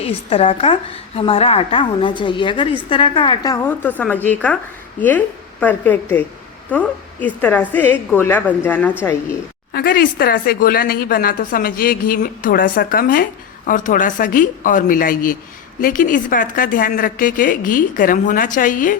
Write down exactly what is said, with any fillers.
इस तरह का हमारा आटा होना चाहिए। अगर इस तरह का आटा हो तो समझिएगा ये परफेक्ट है। तो इस तरह से एक गोला बन जाना चाहिए। अगर इस तरह से गोला नहीं बना तो समझिए घी थोड़ा सा कम है और थोड़ा सा घी और मिलाइए। लेकिन इस बात का ध्यान रखें कि घी गर्म होना चाहिए